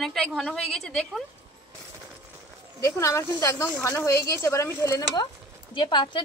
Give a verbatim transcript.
অনেকটাই ঘন হয়ে গেছে, দেখুন দেখুন আমার কিন্তু একদম ঘন হয়ে গিয়েছে। এবার আমি ঢেলে নেব যে পাত্রে